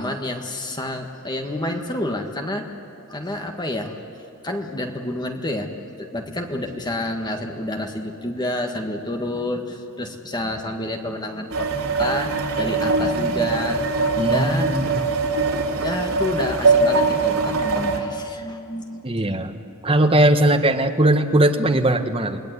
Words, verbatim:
pengalaman yang sa yang lumayan seru lah, karena karena apa ya, kan dari pegunungan itu ya, berarti kan udah bisa ngerasain udara sejuk juga sambil turun, terus bisa sambil lihat pemandangan kota dari atas juga, dan ya itu udah asik banget gitu. Iya. Kalau kayak misalnya kayak naik kuda, naik kuda itu main di mana di mana tuh?